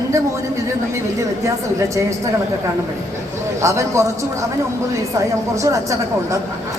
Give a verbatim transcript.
എൻ്റെ മോനും ഇതിനും തമ്മിൽ വലിയ വ്യത്യാസമില്ല, ചേഷ്ടകളൊക്കെ കാണുമ്പോഴേ. അവൻ കുറച്ചുകൂടെ അവൻ ഒമ്പത് വയസ്സായി, അവൻ കുറച്ചുകൂടെ അച്ചടക്കം ഉണ്ട്.